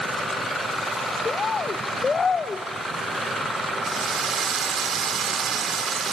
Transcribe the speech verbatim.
(no speech)